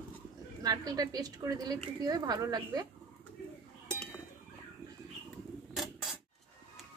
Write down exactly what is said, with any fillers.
নারকেলটা পেস্ট করে দিলে একটু কি হয়, ভালো লাগবে।